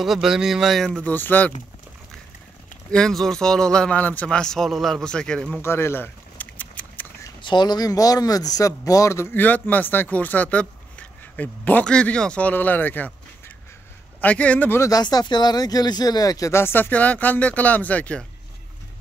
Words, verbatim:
Bilmayman endi do'stlar. Eng zo'r sog'liqlar menimcha mana shu sog'liqlar bo'lsa kerak. Mun qaranglar. Sog'lig'ing bormi desa, bor deb uyatmasdan ko'rsatib boqiydigan sog'liqlar ekan. Aka, endi buni dastavkalarini kelishaylik aka. Dastavkalarni qanday qilamiz aka?